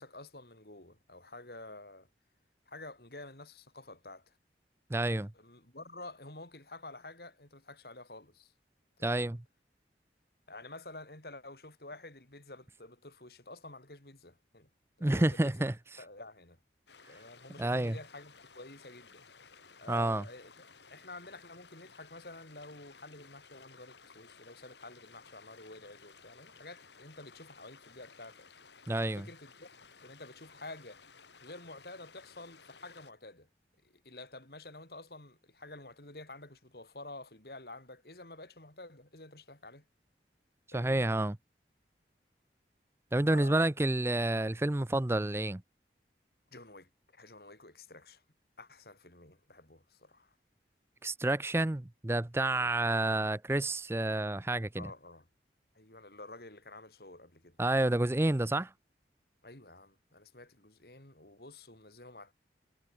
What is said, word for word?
اصلا من جوه، او حاجه حاجه جايه من نفس الثقافه بتاعتك. ايوه بره هم ممكن يضحكوا على حاجه انت ما تضحكش عليها خالص. تمام. ايوه يعني مثلا انت لو شفت واحد البيتزا بت- بتطير في وشه، انت اصلا ما عندكش بيتزا هنا، انت عندك البيتزا بتتفقع هنا. تمام، هم شايفين ان ايوه دي حاجه كويسه جدا. اه آه، احنا عندنا احنا ممكن نضحك مثلا لو حلة المحشي قام ضارب في وشه، لو سابت حلة المحشي على النار وولعت وبتاع، حاجات انت بتشوفها حواليك في البيئة بتاعتك. ايوه ففكرة الضحك ان انت بتشوف حاجة غير معتادة بتحصل في حاجة معتادة. الا طب ماشي، لو انت اصلا الحاجة المعتادة ديت عندك مش متوفرة في البيئة اللي عندك، اذا ما بقتش معتادة، اذا انت مش هتضحك عليها. فاهمني؟ صحيح اه. طب انت بالنسبة ف لك ال- الفيلم المفضل ايه؟ جون ويك. جون ويك واكستراكشن احسن فيلمين بحبهم الصراحة. اكستراكشن ده اه بتاع آه، كريس آه، حاجة كده. اه اه ايوه، الراجل اللي كان عامل صور قبل كده. ايوه ده جزئين ده صح؟ ايوه يا عم، انا سمعت الجزئين وبص ومنزلهم على